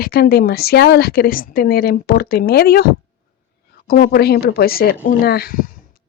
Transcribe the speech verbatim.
parezcan demasiado, las querés tener en porte medio, como por ejemplo puede ser una